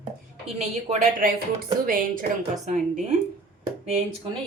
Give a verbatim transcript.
ఈ నెయ్యి కూడా డ్రై ఫ్రూట్స్ వేయించడం కోసం అండి. వేయించుకొని